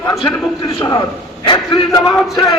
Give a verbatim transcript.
মানুষের মুক্তির সনদ একত্রিশ দফা হচ্ছে